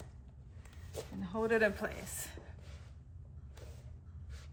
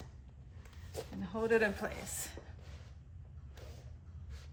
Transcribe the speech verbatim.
and hold it in place.